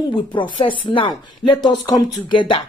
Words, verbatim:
we profess now. Let us come together